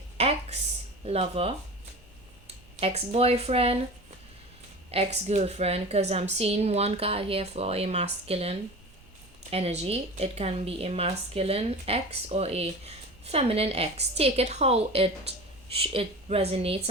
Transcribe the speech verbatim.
ex-lover, ex-boyfriend, ex-girlfriend, because I'm seeing one card here for a masculine energy. It can be a masculine ex or a feminine ex. Take it how it it resonates